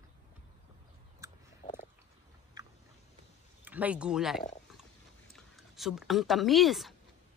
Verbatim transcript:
May gulay. So, ang tamis.